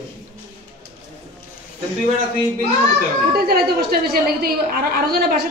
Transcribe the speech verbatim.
তুই বেড়া তুই বিলি করতে হবে উঠে চলে তো কষ্ট বেশি লাগে তুই আর আর জনের বাসা